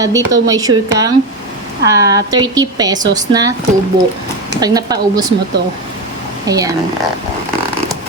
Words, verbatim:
Dito may sure kang uh, thirty pesos na tubo pag napaubos mo to. Ayan.